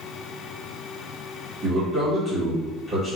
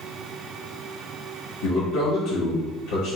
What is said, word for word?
He looked down the tube, touched